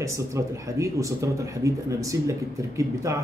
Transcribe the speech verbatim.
سترات الحديد. وسترات الحديد انا بسيب لك التركيب بتاعها